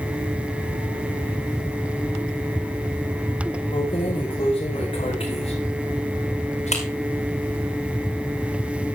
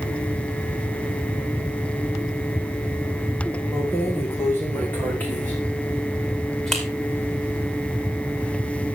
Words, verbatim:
Opening and closing my car keys.